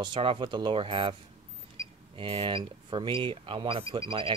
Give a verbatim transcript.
I'll start off with the lower half, and for me, I want to put my